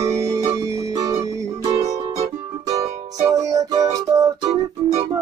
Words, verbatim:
Sonha que eu estou te filmando.